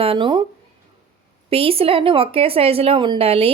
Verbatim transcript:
పీసులన్నీ ఒకే సైజులో ఉండాలి.